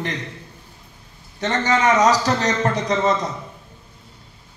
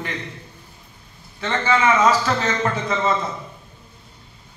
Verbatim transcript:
ఉండేది. తెలంగాణ రాష్ట్రం ఏర్పడిన తర్వాత